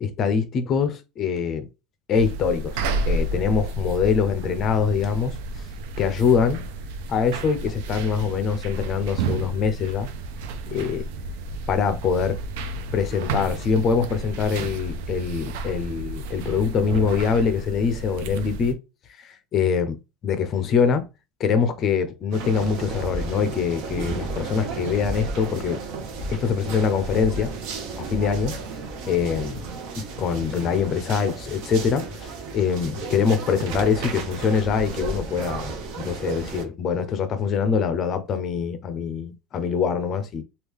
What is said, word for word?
estadísticos eh, e históricos. Eh, tenemos modelos entrenados, digamos, que ayudan a eso y que se están más o menos entrenando hace unos meses ya eh, para poder presentar, si bien podemos presentar el, el, el, el producto mínimo viable que se le dice, o el M V P, eh, de que funciona, queremos que no tenga muchos errores, ¿no? Y que, que las personas que vean esto, porque esto se presenta en una conferencia a fin de año, eh, con donde hay empresarios, etcétera, eh, queremos presentar eso y que funcione ya y que uno pueda, no sé, decir, bueno, esto ya está funcionando, lo, lo adapto a mi, a mi, a mi lugar nomás y